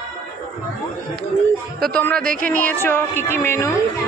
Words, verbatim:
তো তোমরা দেখে নিয়েছো কি কি মেনু।